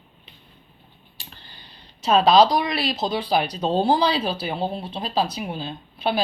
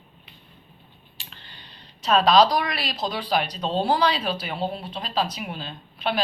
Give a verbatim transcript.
자, 나돌리 버돌수 알지? 너무 많이 들었죠, 영어 공부 좀 했다는 친구는. 그러면